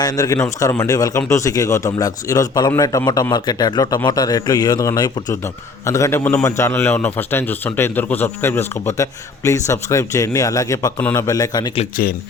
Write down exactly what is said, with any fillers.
అందరికీ నమస్కారం అండి. Welcome to CK Gautam blogs. ఈరోజు పొలంలో టమాటా మార్కెట్ యార్డ్లో టమాటా రేట్లు ఏ విధంగా ఉన్నాయో ఇప్పుడు చూద్దాం. అందుకంటే ముందు మన ఛానల్లో ఉన్న ఫస్ట్ టైం చూస్తుంటే ఇంతవరకు సబ్స్క్రైబ్ చేసుకోకపోతే ప్లీజ్ సబ్స్క్రైబ్ చేయండి. అలాగే పక్కన ఉన్న బెల్ ఐకాన్ని క్లిక్ చేయండి.